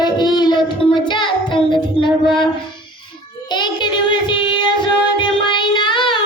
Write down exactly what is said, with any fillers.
येईल तुमच्या संगती नवा. एक दिवशी यशोदे माईना